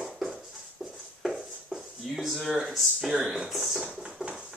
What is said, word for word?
User experience.